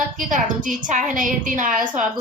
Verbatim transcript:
नक्की करा, तुमची इच्छा आहे ना, येते ना